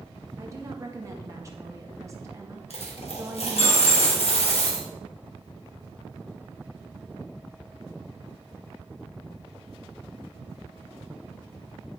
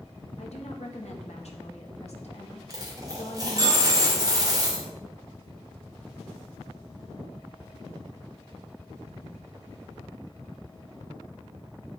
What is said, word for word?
I do not recommend matrimony at present, and drawing